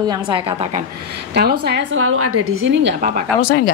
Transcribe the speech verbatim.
Yang saya katakan, kalau saya selalu ada di sini nggak apa-apa. Kalau saya nggak